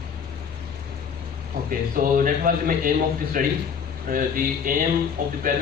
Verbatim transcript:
Okay, so that was the aim of the study. Uh, the aim of the